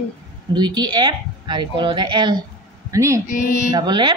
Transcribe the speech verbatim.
দুইটি F R ইকলতে L নি double F